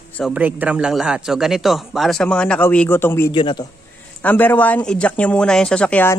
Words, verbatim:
So, brake drum lang lahat. So, ganito. Para sa mga nakawigo tong video na to. Number one, i-jack nyo muna yung sasakyan.